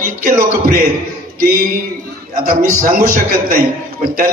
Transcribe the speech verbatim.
इतके लोकप्रिय आहेत की आता मी सांगू शकत नाही, पण